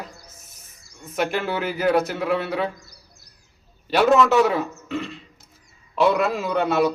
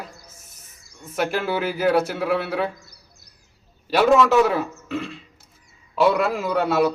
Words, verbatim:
Second ಊರಿಗೆ ರಚೀಂದ್ರ ರವೀಂದ್ರ ಎಲ್ಲರೂ ಹೊಂಟೋದ್ರು. ಅವ್ರ ರನ್ ನೂರ ನಲ್ವತ್ತು